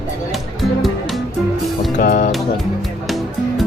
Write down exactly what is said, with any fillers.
Pagka